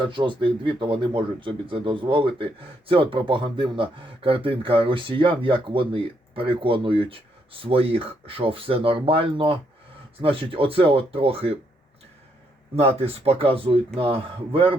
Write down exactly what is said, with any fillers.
шостий дві, то вони можуть собі це дозволити. Це от пропагандивна картинка росіян, як вони переконують своїх, що все нормально. Значить, оце от трохи натиск показують на верб.